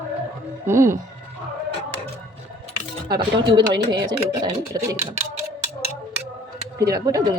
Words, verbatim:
হুম আর বাকিটা টিউবে ধরেনি, ভেঙে গেছে টিউবটা, তাই আমি সেটাতে রেখেছিলাম। ফ্রিজে রাখবো, এটা জমে